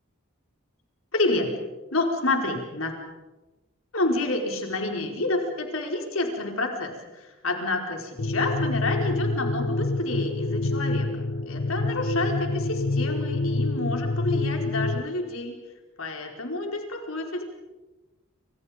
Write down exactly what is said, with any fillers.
Привет! Ну, смотри, на самом деле исчезновение видов– это естественный процесс. Однако сейчас вымирание идет намного быстрее из-за человека. Это нарушает экосистемы и может повлиять даже на людей. Поэтому и беспокоит